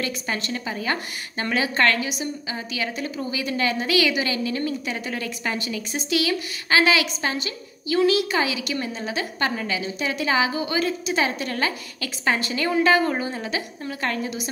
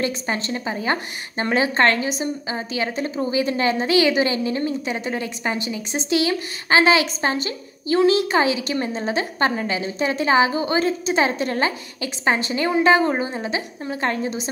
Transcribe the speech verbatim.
ഒരു എക്സ്പാൻഷനെ പറയാം. നമ്മൾ കഴിഞ്ഞ ദിവസം തിയറത്തിൽ പ്രൂവ് ചെയ്തിട്ടുണ്ടായിരുന്നത് ഏതൊരു എന്നിനും ഇത്തരത്തിലൊരു എക്സ്പാൻഷൻ എക്സിസ്റ്റ് ചെയ്യും ആൻഡ് ആ എക്സ്പാൻഷൻ യുണീക്ക് ആയിരിക്കും എന്നുള്ളത് പറഞ്ഞിട്ടുണ്ടായിരുന്നു. ഇത്തരത്തിൽ ആകെ ഒരൊറ്റ തരത്തിലുള്ള എക്സ്പാൻഷനേ ഉണ്ടാകുള്ളൂ എന്നുള്ളത് നമ്മൾ കഴിഞ്ഞ ദിവസം